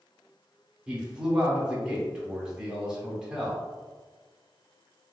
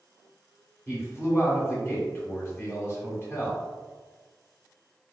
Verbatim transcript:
He flew out of the gate towards the Ellis Hotel.